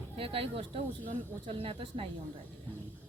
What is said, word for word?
हे काही गोष्ट उचलून उचलण्यातच नाही येऊन राहिली.